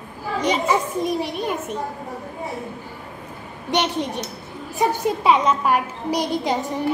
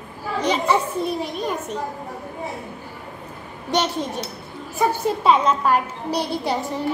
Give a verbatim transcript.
ये असली में नहीं ऐसे। देख लीजिए सबसे पहला पार्ट मेरी तरफ से।